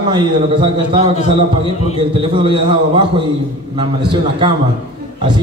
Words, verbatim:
Y de lo pesada que estaba, quizás la apagué porque el teléfono lo había dejado abajo y me amaneció en la cama.